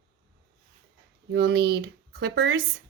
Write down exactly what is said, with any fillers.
You will need clippers,